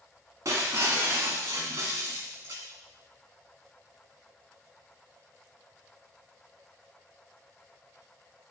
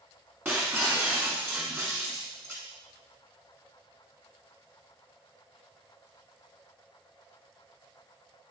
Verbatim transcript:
(no speech)